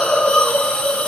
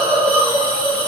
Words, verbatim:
(no speech)